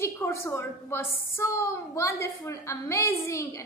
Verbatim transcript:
The coursework was so wonderful, amazing,